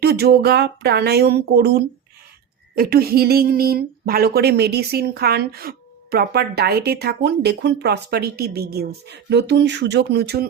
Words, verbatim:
একটু যোগা প্রাণায়াম করুন, একটু হিলিং নিন, ভালো করে মেডিসিন খান, প্রপার ডায়েটে থাকুন। দেখুন প্রসপারিটি বিগিনস, নতুন সুযোগ নতুন